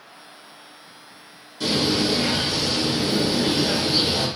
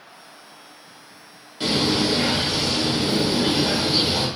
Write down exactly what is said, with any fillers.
(no speech)